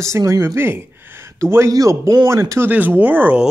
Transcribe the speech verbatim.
single human being. The way you are born into this world